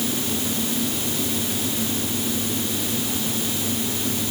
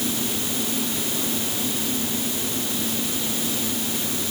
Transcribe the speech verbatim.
(no speech)